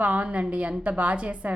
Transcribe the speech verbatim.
బాగుందండి, ఎంత బాగా చేశారు.